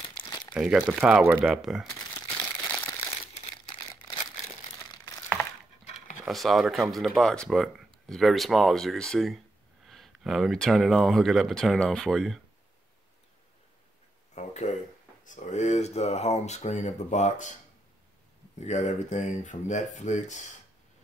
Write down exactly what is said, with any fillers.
And you got the power adapter. That's all that comes in the box, but it's very small, as you can see. Now let me turn it on, hook it up and turn it on for you. Okay, so here's the home screen of the box. You got everything from Netflix,